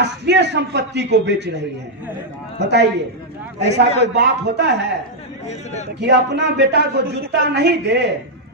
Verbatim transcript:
राष्ट्रीय संपत्ति को बेच रही है। बताइए, ऐसा कोई बाप होता है कि अपना बेटा को जूता नहीं दे